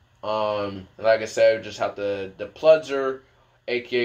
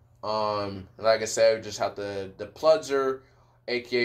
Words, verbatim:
Um, like I said, we just have the, the Pludzer, a k a